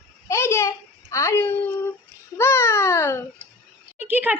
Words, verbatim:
এই যে আরু বাহ কি খাচ্ছ?